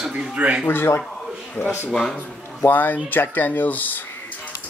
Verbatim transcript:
Something to drink. Would you like? Glass of wine. Wine, Jack Daniels.